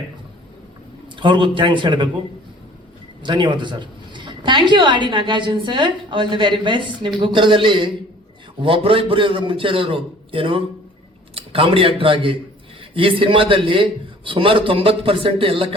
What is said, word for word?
ಅವ್ರಿಗೂ ಥ್ಯಾಂಕ್ಸ್ ಹೇಳಬೇಕು. ಧನ್ಯವಾದ sir. Thank you are D Nagarjun sir, all the very best. ನಿಮ್ಗೂ ಉತ್ತರದಲ್ಲಿ ಒಬ್ಬರು ಇಬ್ಬರು ಮುಂಚೆ ಇರೋರು ಏನು ಕಾಮಿಡಿ ಆಕ್ಟರ್ ಆಗಿ ಈ ಸಿನಿಮಾದಲ್ಲಿ ಸುಮಾರು ತೊಂಬತ್ತು ಪರ್ಸೆಂಟ್ ಎಲ್ಲ